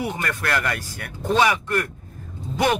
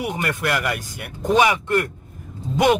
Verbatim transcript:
Pour mes frères haïtiens, croient que beaucoup